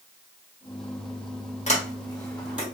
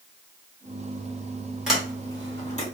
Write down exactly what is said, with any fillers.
(no speech)